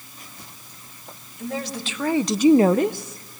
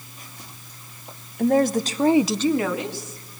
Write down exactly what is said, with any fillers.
And there's the tray. Did you notice?